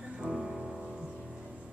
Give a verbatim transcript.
(no speech)